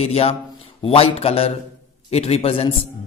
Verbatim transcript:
area, white color, it represents